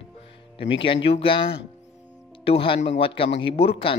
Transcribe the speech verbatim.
Demikian juga Tuhan menguatkan, menghiburkan